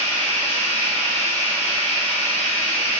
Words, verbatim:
(no speech)